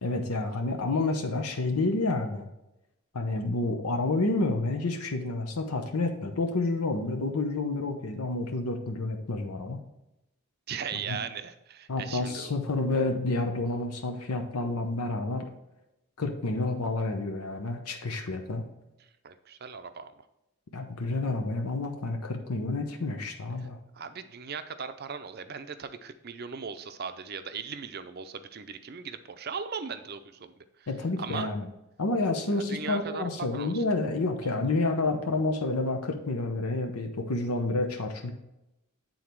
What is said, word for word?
Evet ya hani ama mesela şey değil yani. Hani bu araba bilmiyorum beni hiçbir şekilde mesela tatmin etmiyor. dokuz yüz on bir, dokuz yüz on bir okeydi ama otuz dört milyon etmez bu araba. Ya Hani yani. E hatta şimdi sıfır ve diğer donanımsal fiyatlarla beraber kırk milyon falan ediyor yani çıkış fiyatı. e, güzel araba ama. Ya güzel arabaya vallahi hani kırk milyon etmiyor işte abi. Abi dünya kadar paran oluyor. Ben de tabii kırk milyonum olsa sadece ya da elli milyonum olsa bütün birikimim gidip Porsche almam ben de dokuz yüz on bir. E tabii ki de Ama yani. Ama ya e, sınırsız dünya param kadar varsa paran bile olsa. yine de yok ya dünya kadar param olsa bile ben kırk milyon liraya bir dokuz yüz on bire çarçur.